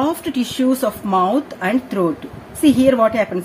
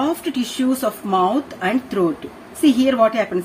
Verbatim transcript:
Soft tissues of mouth and throat. See here what happens.